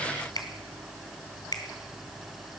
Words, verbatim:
(no speech)